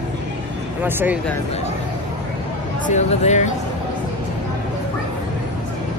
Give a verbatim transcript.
I'm gonna show you guys that. See over there?